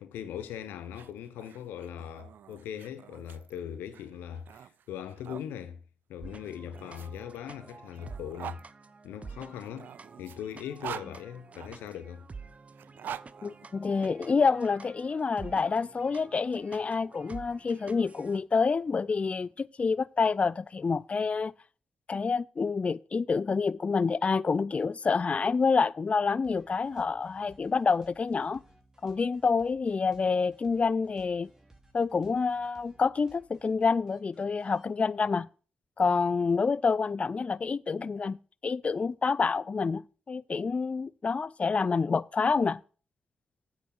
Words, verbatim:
trong khi mỗi xe nào nó cũng không có gọi là ok hết, gọi là từ cái chuyện là đồ ăn thức uống này, rồi nguyên liệu nhập vào, giá bán là khách hàng dịch vụ này, nó khó khăn lắm. Thì tôi ý tôi là vậy, bạn thấy sao được không? Thì ý ông là cái ý mà đại đa số giới trẻ hiện nay ai cũng khi khởi nghiệp cũng nghĩ tới, bởi vì trước khi bắt tay vào thực hiện một cái cái việc ý tưởng khởi nghiệp của mình thì ai cũng kiểu sợ hãi, với lại cũng lo lắng nhiều cái, họ hay kiểu bắt đầu từ cái nhỏ. Còn riêng tôi thì về kinh doanh thì tôi cũng có kiến thức về kinh doanh, bởi vì tôi học kinh doanh ra mà. Còn đối với tôi quan trọng nhất là cái ý tưởng kinh doanh, cái ý tưởng táo bạo của mình, cái ý tưởng đó sẽ làm mình bộc phá không nè.